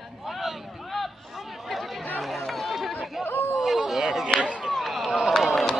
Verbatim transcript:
Oh.